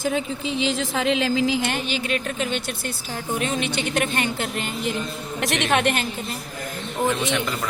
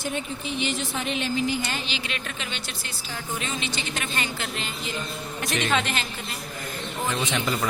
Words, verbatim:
क्योंकि ये जो सारे लेमिने हैं ये ग्रेटर कर्वेचर से स्टार्ट हो रहे हैं और नीचे की तरफ हैंग कर रहे हैं। ये ऐसे दिखा दे हैंग कर रहे हैं। और वो सैंपल पड़ा